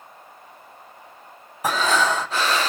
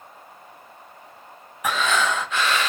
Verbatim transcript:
(no speech)